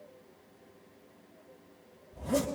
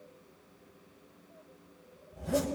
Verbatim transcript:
(no speech)